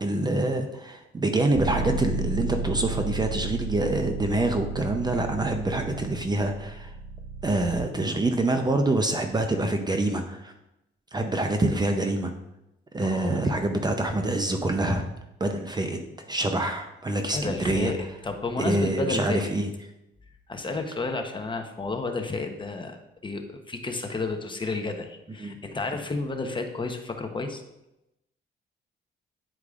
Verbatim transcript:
ال- بجانب الحاجات ال- اللي انت بتوصفها دي فيها تشغيل ج- دماغ والكلام ده، لا انا احب الحاجات اللي فيها آه تشغيل دماغ برضو، بس احبها تبقى في الجريمة. احب الحاجات اللي فيها جريمة. آه اه. الحاجات بتاعت احمد عز كلها، بدل فائد، الشبح، ملاك بدل اسكندرية، فائد، طب بمناسبة آه مش بدل عارف فائد، ايه. هسألك سؤال عشان أنا في موضوع بدل فائد ده ي- في قصة كده بتثير الجدل. مم. أنت عارف فيلم بدل فائد كويس وفاكره كويس؟